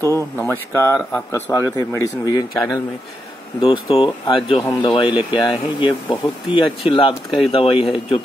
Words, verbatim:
दोस्तों नमस्कार, आपका स्वागत है मेडिसिन विजन चैनल में। दोस्तों आज जो हम दवाई लेके आए हैं ये बहुत ही अच्छी लाभकारी दवाई है जो